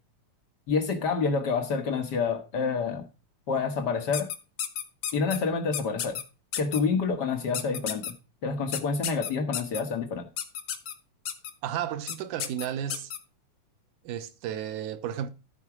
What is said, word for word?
Y ese cambio es lo que va a hacer que la ansiedad eh, pueda desaparecer y no necesariamente desaparecer, que tu vínculo con la ansiedad sea diferente, que las consecuencias negativas con la ansiedad sean diferentes. Ajá, porque siento que al final es, este, por ejemplo,